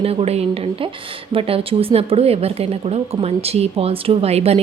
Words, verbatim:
అయినా కూడా ఏంటంటే బట్ అవి చూసినప్పుడు ఎవరికైనా కూడా ఒక మంచి పాజిటివ్ వైబ్ అనేది